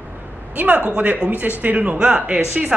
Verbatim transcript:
今ここでお見せしているのが、えー、C さん